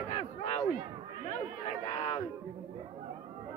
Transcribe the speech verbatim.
That's right. No, stay down.